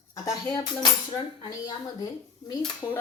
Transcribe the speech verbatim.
आता हे आपलं मिश्रण आणि यामध्ये मी थोडं